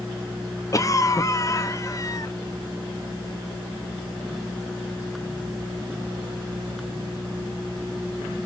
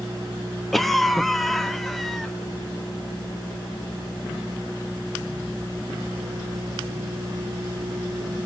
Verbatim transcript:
(no speech)